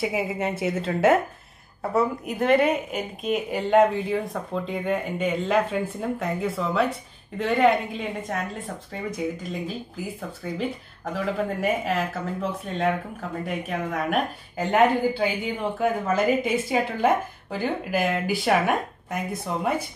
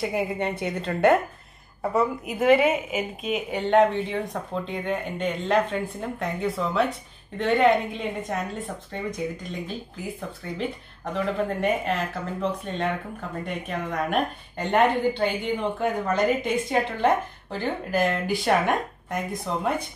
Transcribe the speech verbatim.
ഒക്കെ ഞാൻ ചെയ്തിട്ടുണ്ട്. അപ്പം ഇതുവരെ എനിക്ക് എല്ലാ വീഡിയോയും സപ്പോർട്ട് ചെയ്ത എൻ്റെ എല്ലാ ഫ്രണ്ട്സിനും താങ്ക് യു സോ മച്ച്. ഇതുവരെ ആരെങ്കിലും എൻ്റെ ചാനൽ സബ്സ്ക്രൈബ് ചെയ്തിട്ടില്ലെങ്കിൽ പ്ലീസ് സബ്സ്ക്രൈബ് ഇറ്റ്. അതോടൊപ്പം തന്നെ കമൻറ്റ് ബോക്സിൽ എല്ലാവർക്കും കമൻറ്റ് അയക്കാവുന്നതാണ്. എല്ലാവരും ഇത് ട്രൈ ചെയ്ത് നോക്കുക. ഇത് വളരെ ടേസ്റ്റി ആയിട്ടുള്ള ഒരു ഡിഷാണ്. Thank you so much.